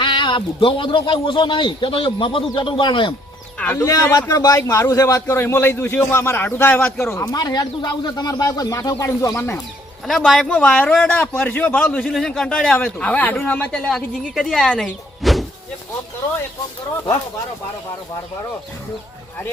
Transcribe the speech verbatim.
આ બુઢો વાદરો કોઈ ઓછો નહીં કે તો મફતું પેટ્રોલ બાળે એમ વાત કરો બાઈક મારું છે વાત કરો એમાં લઈ દઉં અમારે હાડું થાય વાત કરો અમારે હેડ તું જવું છે તમારે બાઈક માથા ઉપાડીને અમારે નહીં એટલે બાઈક માં વાયરો એડા પરસીઓ ભાવ લૂસી લૂસી કંટાળે આવે તો હવે હાડું સમાચાર આખી જિંદગી કદી આયા નહીં એક કામ કરો એક કામ કરો બારો બારો બારો બારો બારો